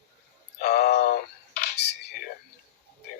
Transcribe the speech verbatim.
Um, let me see here. I think